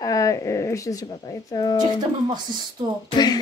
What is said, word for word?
A ještě třeba tady to. Těch tam mám asi sto.